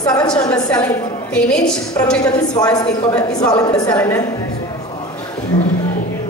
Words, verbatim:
Sada će nam Veselin Timić pročitati svoje stihove. Izvolite, Veseline.